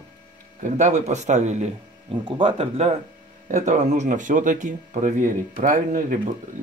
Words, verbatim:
Когда вы поставили инкубатор, для этого нужно все-таки проверить, правильно ли